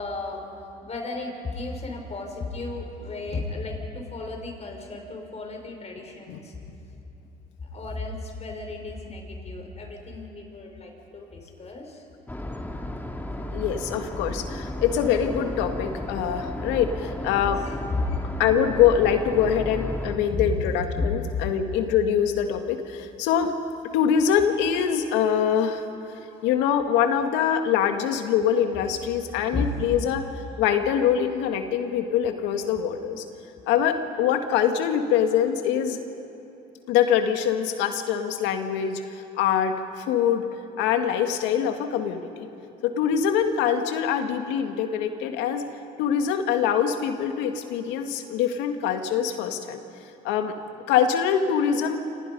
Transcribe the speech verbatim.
uh, whether it gives in a positive way, like to follow the culture, to follow the traditions, or else whether it is negative. Everything we would like to discuss. Yes, of course. It's a very good topic, uh, right? Uh, I would go like to go ahead and uh, make the introductions. I mean, introduce the topic. So, tourism is, uh, you know, one of the largest global industries, and it plays a vital role in connecting people across the borders. Our what culture represents is the traditions, customs, language, art, food, and lifestyle of a community. So, tourism and culture are deeply interconnected as tourism allows people to experience different cultures firsthand. Um, cultural tourism